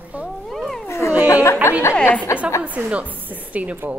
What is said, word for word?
I mean, it's, it's obviously not sustainable.